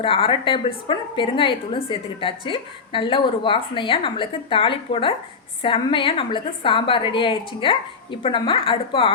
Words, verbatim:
ஒரு அரை table spoon பெருங்காயத்தூளும் சேர்த்துக்கிட்டாச்சு. நல்ல ஒரு வாசனையாக நம்மளுக்கு தாளிப்போட செம்மையாக நம்மளுக்கு சாம்பார் ரெடி ஆயிடுச்சுங்க. இப்போ நம்ம அடுப்பை